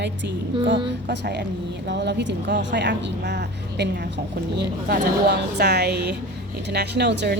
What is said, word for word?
ได้จริงก็ก็ใช้อันนี้แล้วแล้วพี่จิ๋มก็ค่อยอ้างอิงว่าเป็นงานของคนนี้ก็อาจจะดวงใจ international journey